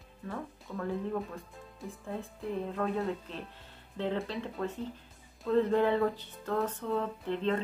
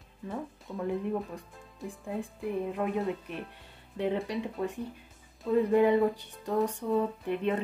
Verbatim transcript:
¿no? Como les digo, pues está este rollo de que de repente pues sí, puedes ver algo chistoso, te dio